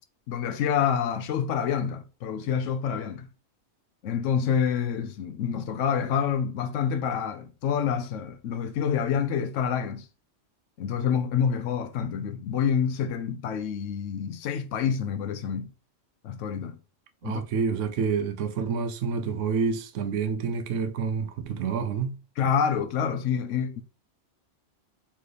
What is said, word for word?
donde hacía shows para Bianca, producía shows para Bianca. Entonces nos tocaba viajar bastante para todos las, eh, los destinos de Avianca y de Star Alliance. Entonces hemos, hemos viajado bastante. Voy en setenta y seis países, me parece a mí, hasta ahorita. Ah, ok, o sea que de todas formas uno de tus hobbies también tiene que ver con, con tu trabajo, ¿no? Claro, claro, sí. eh,